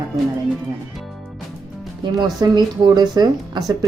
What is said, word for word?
टाकून आल्याने तुम्हाला हे मोसंबी थोडंसं असं